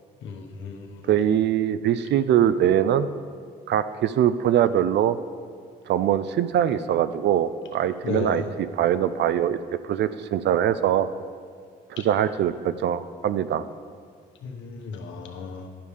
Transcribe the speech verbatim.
음. 또 이 리시드 내에는 각 기술 분야별로 전문 심사학이 있어가지고 아이티면 네. 아이티, 바이오는 바이오 이렇게 프로젝트 심사를 해서 투자할지를 결정합니다.